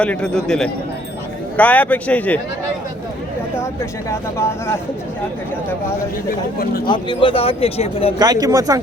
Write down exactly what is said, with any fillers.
Litre दूध दिलंय. काय अपेक्षा हिचे? काय किंमत सांग?